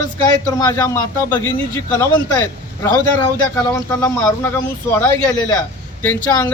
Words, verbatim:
काय तर माझ्या माता भगिनी जी कलावंत आहेत, राहू द्या राहू द्या कलावंतांना मारू नका म्हणून सोडाय गेलेल्या त्यांच्या अंग